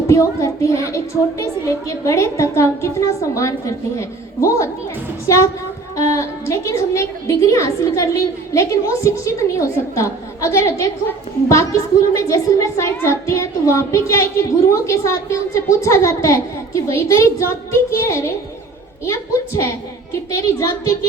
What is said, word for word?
उपयोग करते हैं, एक छोटे से लेके बड़े तक का कितना सम्मान करते हैं। वो होती है शिक्षा, आ, लेकिन हमने डिग्री हासिल कर ली लेकिन वो शिक्षित नहीं हो सकता। अगर देखो बाकी स्कूलों में जैसलमेर साइड जाते हैं तो वहाँ पे क्या है कि गुरुओं के साथ में उनसे पूछा जाता है कि भाई तेरी जाति क्या है रे, यहाँ पूछ है कि तेरी जाति